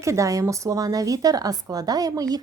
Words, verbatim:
кидаємо слова на вітер, а складаємо їх